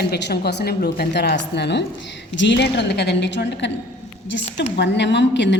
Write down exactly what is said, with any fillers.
కనిపించడం కోసం నేను బ్లూ పెన్తో రాస్తున్నాను. జీ లెటర్ ఉంది కదండి, చూడండి జస్ట్ వన్ ఎంఎం కింద